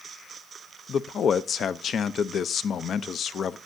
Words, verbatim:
The poets have chanted this momentous rev